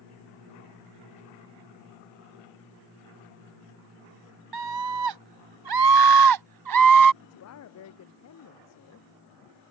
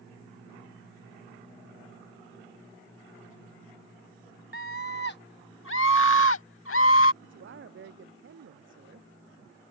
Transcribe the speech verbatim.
You are a very good penman, sir.